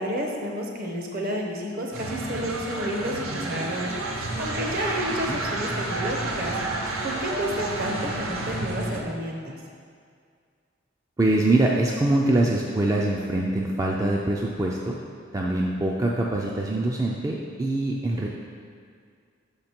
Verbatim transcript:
Vemos que en la escuela de mis hijos casi solo usan libros y pizarrones, aunque ya hay muchas opciones tecnológicas. ¿Por qué cuesta tanto conocer nuevas herramientas? Pues mira, es común que las escuelas enfrenten falta de presupuesto, también poca capacitación docente y en